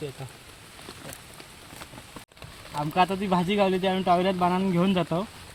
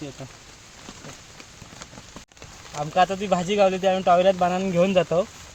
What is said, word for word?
आमका आता ती भाजी गावली ती आम्ही टॉयलेट बनवून घेऊन जातो